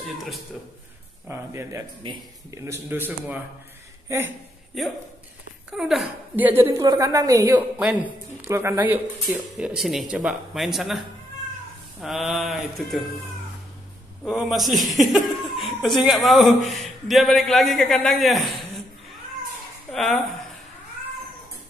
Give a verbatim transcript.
terus tuh. Uh, lihat-lihat nih, diendus-endus semua. Eh, yuk. Kan udah diajarin keluar kandang nih, yuk main. Keluar kandang yuk. Yuk, yuk sini coba main sana. Ah, itu tuh. Oh, masih masih nggak mau. Dia balik lagi ke kandangnya. Ah.